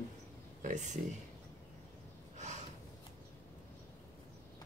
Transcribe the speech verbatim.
I see.